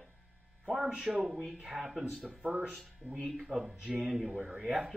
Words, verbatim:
Farm Show Week happens the first week of January. After